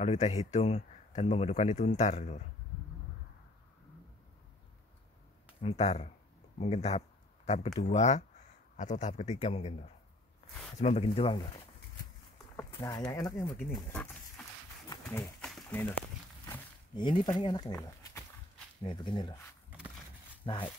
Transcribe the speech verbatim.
Lalu kita hitung dan membutuhkan itu ntar, lur. Ntar, mungkin tahap tahap kedua atau tahap ketiga mungkin, lur. Cuma begini doang, lur. Nah, yang enaknya begini, lur. Nih, nih, lur. Ini paling enak nih, lur. Nih, begini, lur. Nah,